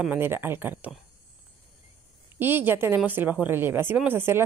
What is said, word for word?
manera al cartón. Y ya tenemos el bajo relieve. Así vamos a hacer las